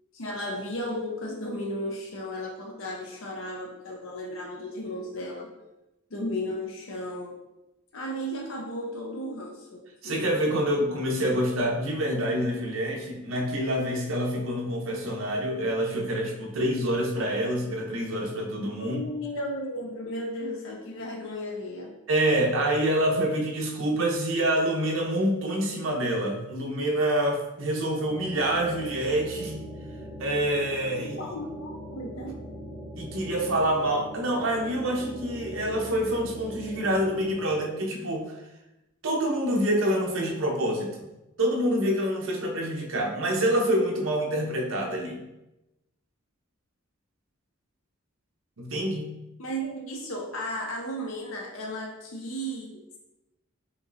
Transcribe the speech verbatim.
Que ela via o Lucas dormindo no chão, ela acordava e chorava porque ela lembrava dos irmãos dela dormindo no chão. Ali já acabou todo o ranço. Você quer ver quando eu comecei a gostar de verdade da Juliette? Naquela vez que ela ficou no confessionário, ela achou que era tipo três horas pra elas, que era três horas pra todo mundo. Meu Deus do céu, que vergonha ali. É, aí ela foi pedir desculpas e a Lumena montou em cima dela. A Lumena resolveu humilhar a Juliette. É, e queria falar mal. Não, ali eu acho que ela foi, foi um dos pontos de virada do Big Brother. Porque, tipo, todo mundo via que ela não fez de propósito. Todo mundo via que ela não fez pra prejudicar. Mas ela foi muito mal interpretada ali. Entende? Mas isso, a, a Lumena, ela quis